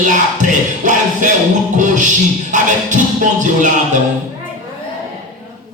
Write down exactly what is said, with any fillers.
la paix, ou elle fait route gauche, avec tout le monde dit, là,